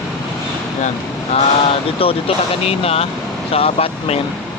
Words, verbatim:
Yan. Uh, dito, dito sa kanina, sa apartment.